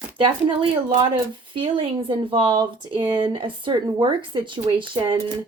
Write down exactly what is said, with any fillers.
definitely a lot of feelings involved in a certain work situation